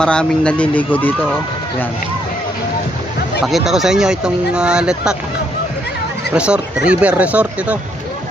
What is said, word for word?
Maraming naliligo dito, oh. Yan. Pakita ko sa inyo itong uh, Letak Resort, River Resort ito.